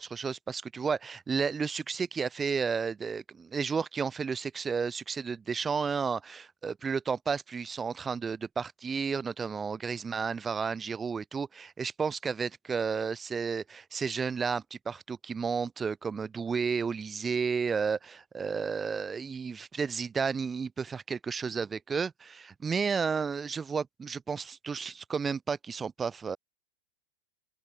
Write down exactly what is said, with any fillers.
autre chose parce que tu vois le, le succès qui a fait euh, de- les joueurs qui ont fait le sexe- euh, succès de Deschamps, hein, euh, plus le temps passe, plus ils sont en train de, de partir, notamment Griezmann, Varane, Giroud et tout. Et je pense qu'avec euh, ces, ces jeunes-là un petit partout qui montent, euh, comme Doué, Olysée, euh, euh, il- peut-être Zidane, il, il peut faire quelque chose avec eux. Mais euh, je vois, je pense tous quand même pas qu'ils sont pas